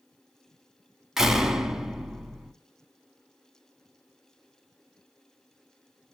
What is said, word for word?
(no speech)